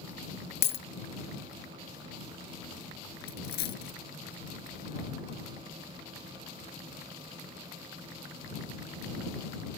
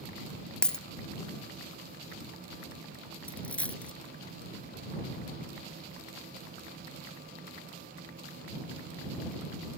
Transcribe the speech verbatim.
(no speech)